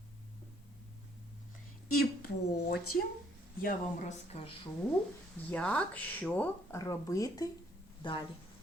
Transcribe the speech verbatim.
І потім я вам розкажу, як що робити далі.